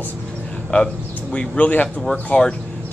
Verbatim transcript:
Uh, we really have to work hard